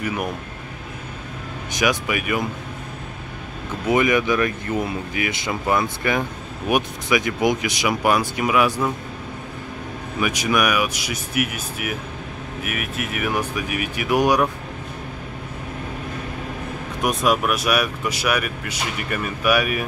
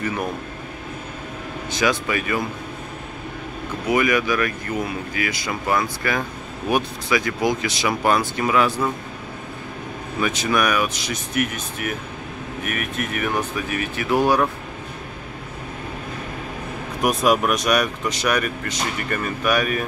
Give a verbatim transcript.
вином. Сейчас пойдем к более дорогому, где есть шампанское. Вот, кстати, полки с шампанским разным. Начиная от шестидесяти девяти девяноста девяти долларов. Кто соображает, кто шарит, пишите комментарии.